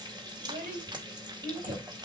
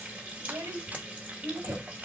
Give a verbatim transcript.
Where is India?